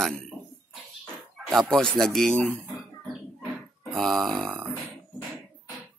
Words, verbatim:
Tapos naging uh,